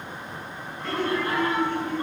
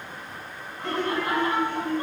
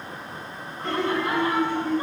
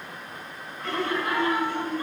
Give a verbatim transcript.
(no speech)